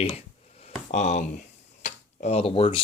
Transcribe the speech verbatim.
um, uh, the words